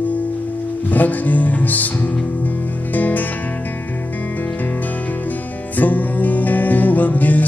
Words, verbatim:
в окне снов. Во мне